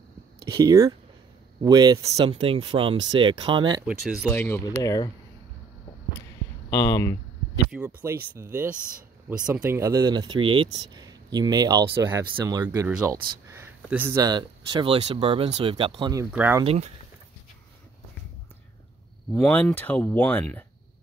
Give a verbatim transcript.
here with something from, say, a Comet, which is laying over there, um, if you replace this with something other than a three eighths, you may also have similar good results. This is a Chevrolet Suburban, so we've got plenty of grounding. One to one